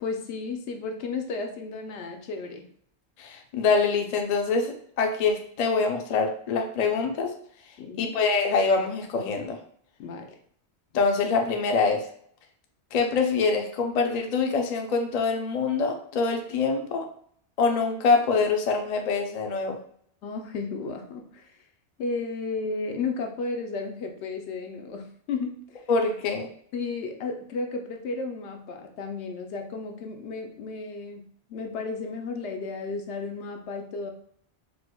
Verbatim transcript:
Pues sí, sí, porque no estoy haciendo nada chévere. Dale, listo. Entonces aquí es- te voy a mostrar las preguntas y Sí, pues ahí vamos escogiendo. vale. Entonces la primera es, ¿qué prefieres? ¿Compartir tu ubicación con todo el mundo todo el tiempo o nunca poder usar un G P S de nuevo? Ay, wow. nunca poder usar un G P S de nuevo. Porque Sí, ah, creo que prefiero un mapa también, o sea, como que me, me, me parece mejor la idea de usar un mapa y todo.